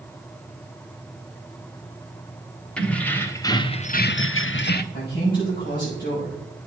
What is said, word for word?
I came to the closet door.